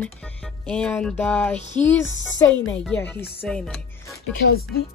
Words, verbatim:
and uh, he's saying it. Yeah, he's saying it because the